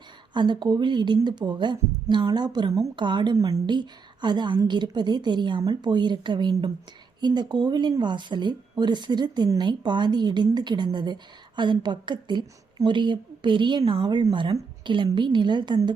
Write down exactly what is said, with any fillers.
அந்த கோவில் இடிந்து போக நாலாபுறமும் காடு மண்டி அது அங்கிருப்பதே தெரியாமல் போயிருக்க வேண்டும். இந்த கோவிலின் வாசலில் ஒரு சிறு திண்ணை பாதி இடிந்து கிடந்தது. அதன் பக்கத்தில் ஒரு பெரிய நாவல் மரம் கிளம்பி நிழல் தந்து